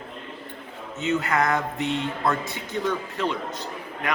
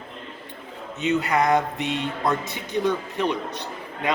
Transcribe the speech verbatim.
you have the articular pillars.